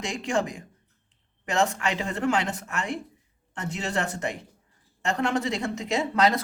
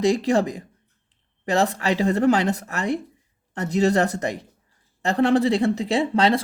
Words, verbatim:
দেখে কী হবে, প্লাস আইটা হয়ে যাবে মাইনাস আই, আর জিরো যা আছে তাই। এখন আমরা যদি এখান থেকে মাইনাস